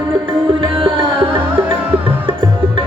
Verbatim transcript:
पूरा